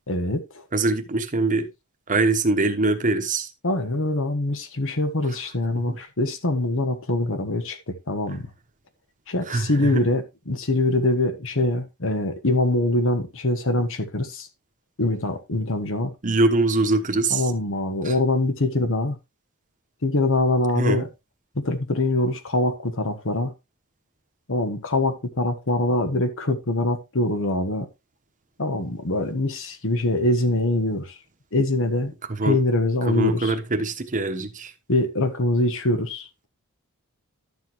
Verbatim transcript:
Evet. Hazır gitmişken bir ailesinin de elini öperiz. Aynen öyle abi, mis gibi şey yaparız işte yani. Bak şurada İstanbul'dan atladık, arabaya çıktık, tamam mı? Şey Silivri, Silivri'de bir şeye e, İmamoğlu'yla şeye selam çakarız. Ümit, am- Ümit amcama. Yolumuzu Tamam uzatırız. mı abi? Oradan bir Tekirdağ. Tekirdağ'dan abi pıtır pıtır iniyoruz Kavaklı taraflara. Tamam mı? Kavaklı taraflarda direkt köprüden atlıyoruz abi. Tamam mı? Böyle mis gibi şey Ezine'ye gidiyoruz. Ezine'de Kafam, peynirimizi kafam o alıyoruz. kadar karıştı ki Ercik. Bir rakımızı içiyoruz.